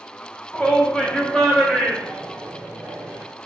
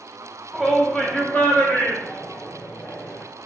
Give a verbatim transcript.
All the humanity